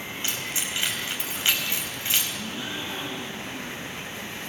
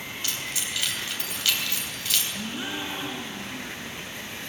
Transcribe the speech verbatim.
(no speech)